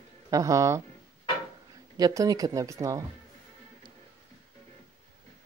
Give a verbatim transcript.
Aha. Ja to nikad ne bi znala.